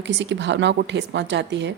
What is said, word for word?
किसी की भावनाओं को ठेस पहुंचाती है।